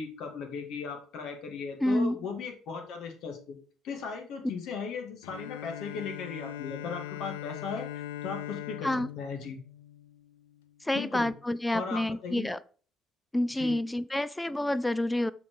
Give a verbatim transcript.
कब लगेगी, आप ट्राई करिए, तो हुँ। वो भी एक बहुत ज़्यादा स्ट्रेसफुल। तो ये सारी जो चीज़ें हैं, ये सारी ना पैसे के लेकर ही आती है। अगर आपके पास पैसा है, तो आप कुछ भी कर हाँ। सकते हैं। जी। सही बिल्कुल, बात बोली और आपने आप कि बताइए? अ, जी। जी, जी, पैसे बहुत ज़रूरी हो